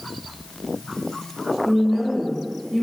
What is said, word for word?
You know, you